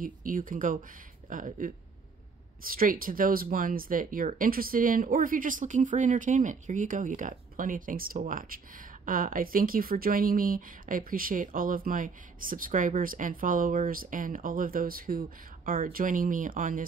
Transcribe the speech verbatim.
You, you can go uh, straight to those ones that you're interested in, or if you're just looking for entertainment, here you go. You got plenty of things to watch. Uh, I thank you for joining me. I appreciate all of my subscribers and followers and all of those who are joining me on this